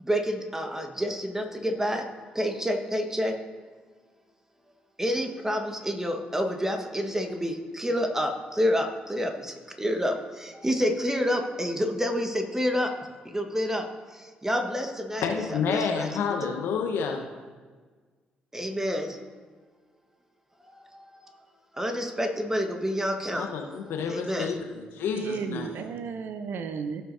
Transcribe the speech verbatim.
breaking uh, just enough to get by, paycheck, paycheck. Any problems in your overdraft, anything can be clear up, clear up, clear up. He said, clear it up. He said, clear it up, angel. That way he said, clear it up. He gonna clear it up. Y'all blessed tonight. Amen. Hallelujah. Amen. Unexpected money gonna be in y'all account. Amen. Jesus' name.